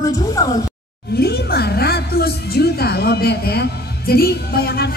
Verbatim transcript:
juta loh, lima ratus juta loh bet ya. Jadi bayangkan